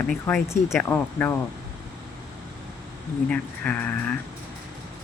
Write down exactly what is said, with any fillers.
ไม่ค่อยที่จะออกดอกนี่นะคะ